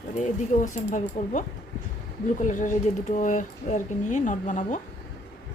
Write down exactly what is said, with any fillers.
এবারে এদিকেও সেমভাবে করব। ব্লু কালারের এই যে দুটো আর কি নিয়ে নট বানাবো।